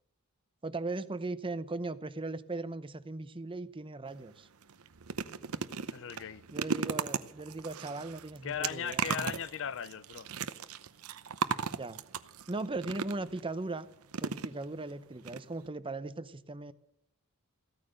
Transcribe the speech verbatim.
O tal vez es porque dicen, coño, prefiero el Spider-Man que se hace invisible y tiene rayos. Eso es gay. Yo le digo, yo le digo, chaval, no tienes... ¿Qué araña, ¿Qué araña tira rayos, bro? Ya. No, pero tiene como una picadura, picadura eléctrica. Es como que le paraliza el sistema.